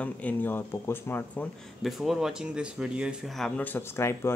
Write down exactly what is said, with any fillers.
in your Poco smartphone. Before watching this video, if you have not subscribed to our